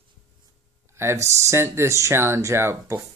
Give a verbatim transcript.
I have sent this challenge out before.